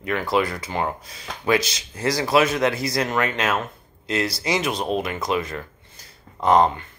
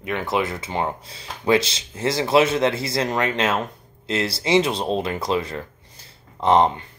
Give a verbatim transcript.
your enclosure tomorrow. Which, his enclosure that he's in right now is Angel's old enclosure. Um,